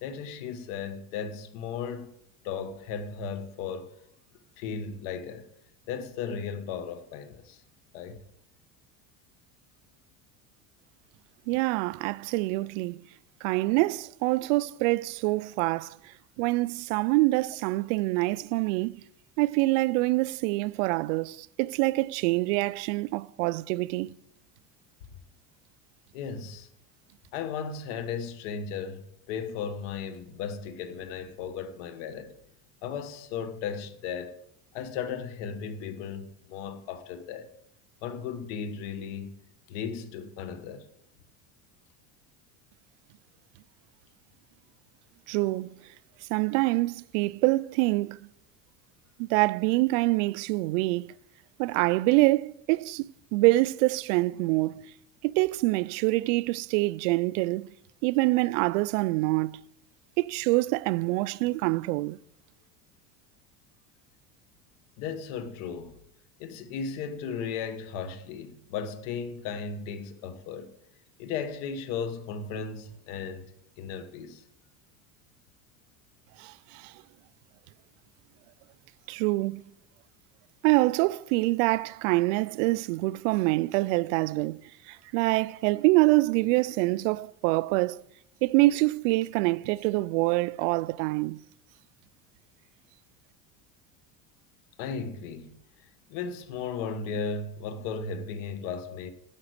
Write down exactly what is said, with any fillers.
Later, she said that small talk helped her for feel lighter. That's the real power of kindness, right? Yeah, absolutely. Kindness also spreads so fast. When someone does something nice for me, I feel like doing the same for others. It's like a chain reaction of positivity. Yes. I once had a stranger pay for my bus ticket when I forgot my wallet. I was so touched that I started helping people more after that. One good deed really leads to another. True. Sometimes people think that being kind makes you weak, but I believe it builds the strength more. It takes maturity to stay gentle even when others are not. It shows the emotional control. That's so true. It's easier to react harshly, but staying kind takes effort. It actually shows confidence and inner peace. True. I also feel that kindness is good for mental health as well. Like helping others give you a sense of purpose, it makes you feel connected to the world all the time. I agree. Even small volunteer work or helping a classmate